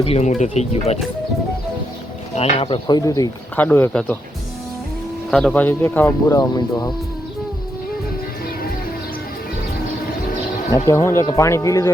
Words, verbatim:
એટલે મોટો થઈ ગયો પાછો. અહીંયા આપણે ખોઈ દીધું ખાડો એક હતો, ખાડો પાછો દેખાવા બુરાવા માંડ્યો. હા અત્યારે શું છે કે પાણી પી લીધું